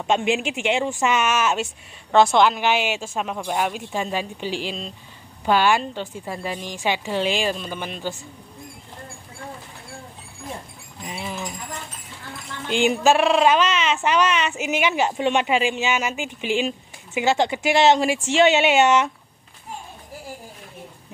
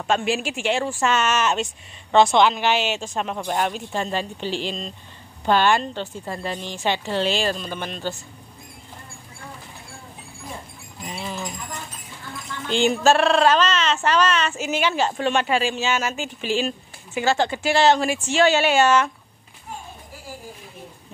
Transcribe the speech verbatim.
Bapak mbiyen iki dikai rusak, wis rosokan kae, terus sama Bapak Awi didandani dibeliin ban, terus didandani sedele teman-teman, terus hmm. Pinter, awas, awas. Ini kan nggak belum ada remnya, nanti dibeliin sing rada gede kayak ngene Jio ya Le ya.